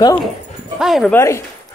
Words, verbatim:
So, hi everybody.